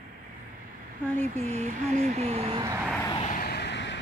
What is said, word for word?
Honeybee, honeybee.